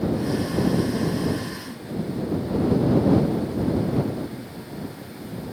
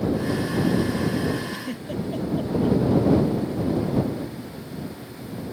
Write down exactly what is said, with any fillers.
(no speech)